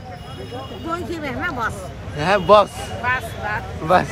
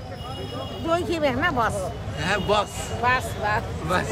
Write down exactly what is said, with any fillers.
दोन की बहना बस है बस बस बस